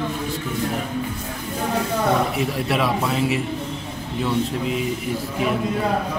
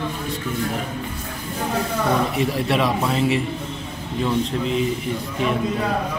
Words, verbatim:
इसके अंदर, और इधर आप आएंगे जो उनसे भी इसके अंदर